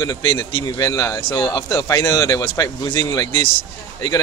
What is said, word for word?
Going to play in a team event lah. So yeah. After a final, there was quite bruising like this. You gotta